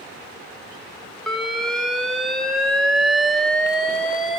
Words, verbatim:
(no speech)